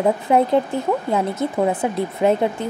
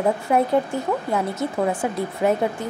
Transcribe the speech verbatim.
कड़क फ्राई करती हूँ, यानी कि थोड़ा सा डीप फ्राई करती हूँ।